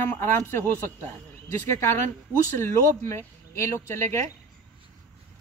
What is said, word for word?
हम आराम से हो सकता है, जिसके कारण उस लोभ में ये लोग चले गए